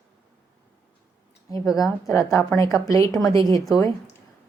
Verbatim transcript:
हे बघा, तर आता आपण एका प्लेटमध्ये घेतोय